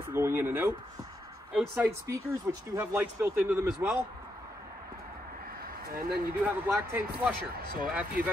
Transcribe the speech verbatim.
for going in and out. Outside speakers, which do have lights built into them as well. And then you do have a black tank flusher. So after you've